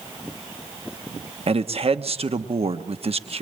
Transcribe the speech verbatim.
At its head stood a board with this